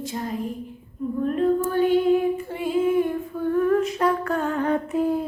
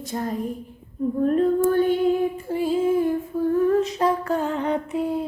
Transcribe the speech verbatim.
চাই বুলবুলি তুই ফুল শাখাতে।